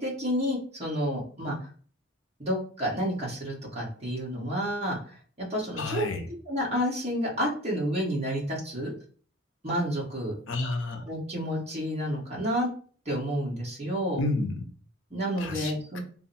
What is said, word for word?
的に、その、ま、どっか何かするとかっていうのは、やっぱその長期はい。的な安心があっての上に成り立つ満足ああ。の気持ちなのかなって思うんですよ。うん。なの確で、そか